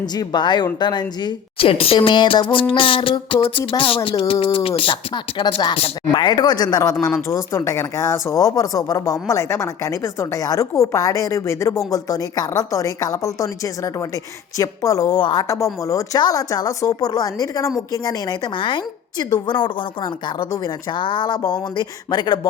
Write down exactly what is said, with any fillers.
Anji bye, ఉంటాను అంజీ. చెట్టు మీద ఉన్నారు కోతి బావలు, అక్కడ బయటకు వచ్చిన తర్వాత మనం చూస్తుంటే కనుక సూపర్ సూపర్ బొమ్మలు అయితే మనకు కనిపిస్తుంటాయి. అరకు పాడేరు వెదురు బొంగులతోని కర్రతోని కలపలతోని చేసినటువంటి చిప్పలు, ఆట బొమ్మలు చాలా చాలా సూపర్లు. అన్నిటికన్నా ముఖ్యంగా నేనైతే మంచి దువ్వన ఒకటి కొనుక్కున్నాను, కర్ర దువ్విన, చాలా బాగుంది. మరి ఇక్కడ